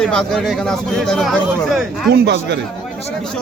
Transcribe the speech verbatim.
এই বাস গাড়িটা এখানে আসলে কোন বাস গাড়ি?